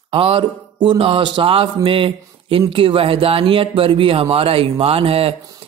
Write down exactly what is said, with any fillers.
और उन औसाफ में इनकी वहदानियत पर भी हमारा ईमान है।